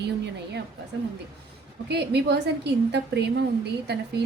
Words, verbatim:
Reunion అయ్యే అవకాశం ఉంది. ఓకే, మీ పర్సన్కి ఇంత ప్రేమ ఉంది, తన ఫీల్